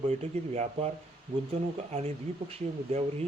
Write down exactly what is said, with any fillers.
बैठकीत व्यापार, गुंतवणूक आणि द्विपक्षीय मुद्द्यावरही